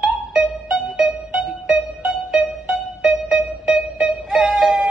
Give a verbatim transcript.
(no speech)